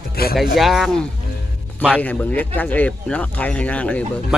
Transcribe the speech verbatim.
ไก่ย่างใครให้เบิ่งเล็กจักเอฟเนาะใครให้ย่างอะไรเบิ่ง